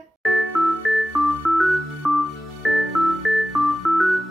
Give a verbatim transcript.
(no speech)